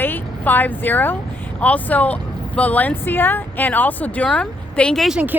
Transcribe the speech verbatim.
eight five zero. Also Valencia and also Durham. They engage in